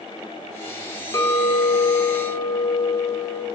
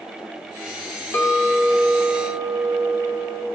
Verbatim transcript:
(no speech)